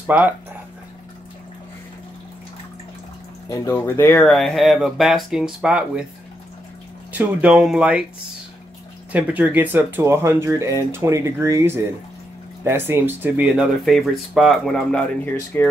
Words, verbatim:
spot. And over there I have a basking spot with two dome lights. Temperature gets up to one hundred twenty degrees, and that seems to be another favorite spot when I'm not in here scared.